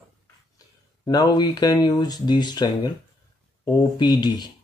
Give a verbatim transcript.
Now we can use this triangle O P D.